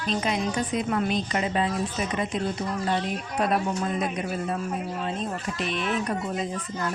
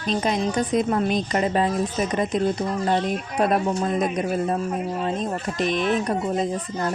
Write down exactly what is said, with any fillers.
ఇంకా ఎంతసేపు మమ్మీ ఇక్కడ బ్యాంగిల్స్ దగ్గర తిరుగుతూ ఉండాలి, పద బొమ్మల దగ్గర వెళ్దాం మేము అని ఒకటే ఇంకా గోల చేస్తున్నాడు.